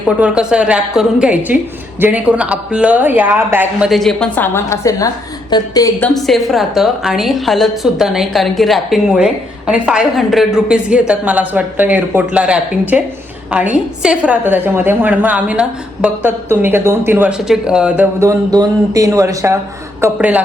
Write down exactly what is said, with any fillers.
पोटवर कसं रॅप करून घ्यायची जेणेकरून आपलं या बॅगमध्ये जे पण सामान असेल ना तर ते एकदम सेफ राहतं आणि हलत सुद्धा नाही, कारण की रॅपिंगमुळे. आणि फाईव्ह हंड्रेड रुपीज घेतात मला असं वाटतं एअरपोर्टला रॅपिंगचे, आणि सेफ राहतं त्याच्यामध्ये. म्हणून मग आम्ही ना बघतात तुम्ही का दोन तीन वर्षाचे दोन दोन तीन वर्षा कपडे